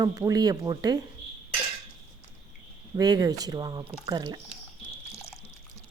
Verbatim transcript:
புளியை போட்டு வேக வச்சுருவாங்க குக்கரில்.